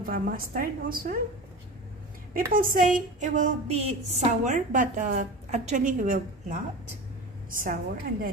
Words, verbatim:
mustard also. People say it will be sour, but uh, actually it will not sour. And then